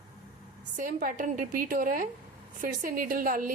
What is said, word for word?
same pattern repeat हो रहा है, फिर से नीडल डालनी